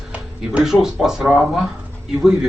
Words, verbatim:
И пришел Спас Рама, и вывел